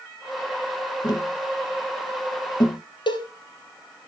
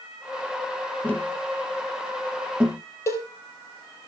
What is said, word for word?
(no speech)